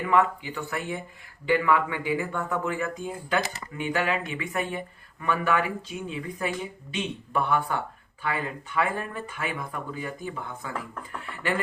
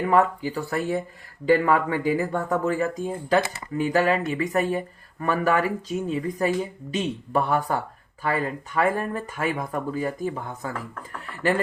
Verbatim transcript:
Denmark, ये तो सही है, डेनमार्क में डेनिश भाषा बोली जाती है। डच, नीदरलैंड, ये भी सही है। मंदारिन, चीन, ये भी सही है। डी, भाषा, थाईलैंड, थाईलैंड में थाई भाषा बोली जाती है, भाषा नहीं।